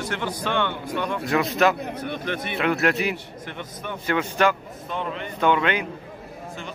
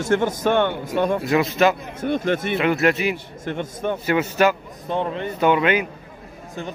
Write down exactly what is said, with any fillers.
صفر ستة صفر ستة تسعة وثلاثين صفر ستة صفر ستة ستة وأربعين ستة وأربعين صفر